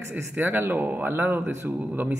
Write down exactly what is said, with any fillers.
este, hágalo al lado de su domicilio.